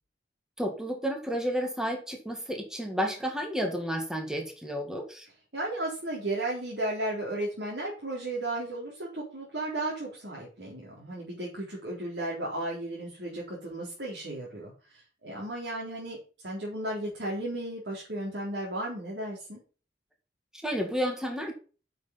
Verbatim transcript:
Toplulukların projelere sahip çıkması için başka hangi adımlar sence etkili olur? Yani aslında yerel liderler ve öğretmenler projeye dahil olursa topluluklar daha çok sahipleniyor. Hani bir de küçük ödüller ve ailelerin sürece katılması da işe yarıyor. E ama yani hani sence bunlar yeterli mi? Başka yöntemler var mı? Ne dersin? Şöyle, bu yöntemler